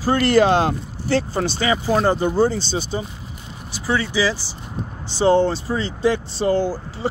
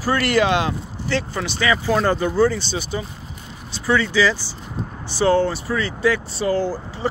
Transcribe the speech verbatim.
pretty uh, thick from the standpoint of the rooting system. It's pretty dense, so it's pretty thick. So look